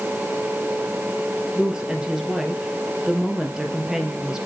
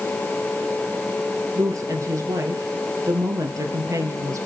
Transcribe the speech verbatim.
Booth and his wife, the moment their companion was